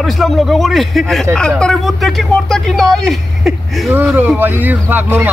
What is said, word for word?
ইসলাম লগে করি আর তারে মধ্যে কি করতা কি নাই ভাই পাগলোর